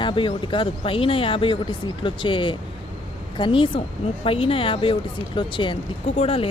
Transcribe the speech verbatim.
యాభై ఒకటి కాదు, పైన యాభై ఒకటి సీట్లు వచ్చే, కనీసం నువ్వు పైన యాభై ఒకటి సీట్లు వచ్చే దిక్కు కూడా లేదు.